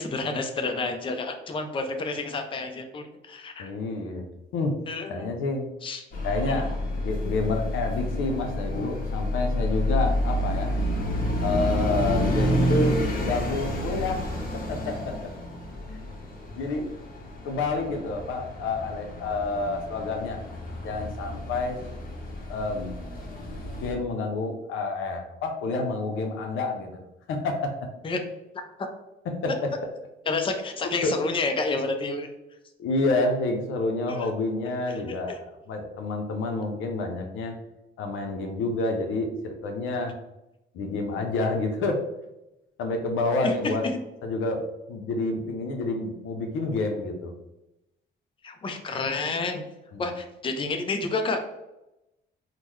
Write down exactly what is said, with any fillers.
Sederhana-sederhana aja, Kak. Cuman buat refreshing santai aja udah. Iya. Hmm, Heeh. kayaknya sih kayaknya ga- gamer edik sih Mas dari dulu sampai saya juga apa ya? eh jadi itu gabung ya. Jadi kebalik gitu apa eh, ada eh, slogannya jangan sampai em, game mengganggu eh, eh, apa kuliah mengganggu game Anda gitu. Karena sak- saking serunya ya, Kak, ya berarti. Iya, kayak serunya hobinya juga ba- teman-teman mungkin banyaknya eh, main game juga, jadi circle-nya di game aja gitu. Sampai ke bawah nih buat saya juga jadi pinginnya jadi mau bikin game gitu. Wih, keren. Wah, Hmm. jadi inget ini juga, Kak.